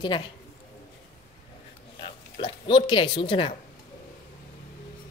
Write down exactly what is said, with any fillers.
thế này, lật nốt cái này xuống thế nào.